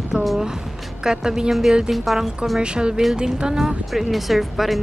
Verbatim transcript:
to. Katabi niyang building, parang commercial building to, no? Preserve pa rin